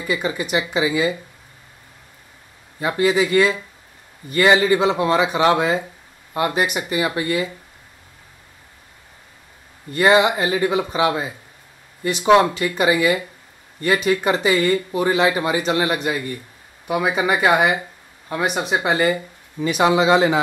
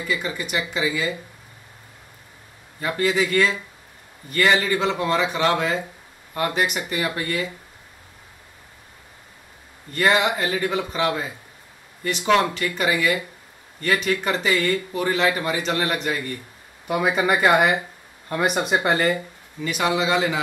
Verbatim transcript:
एक एक करके चेक करेंगे। यहाँ पे ये देखिए ये एलईडी बल्ब हमारा ख़राब है, आप देख सकते हैं यहाँ पे ये ये एलईडी बल्ब ख़राब है, इसको हम ठीक करेंगे। ये ठीक करते ही पूरी लाइट हमारी जलने लग जाएगी। तो हमें करना क्या है, हमें सबसे पहले निशान लगा लेना है।